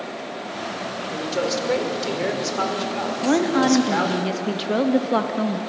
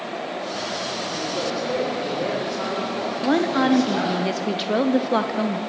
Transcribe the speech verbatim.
One autumn evening, as we drove the flock home,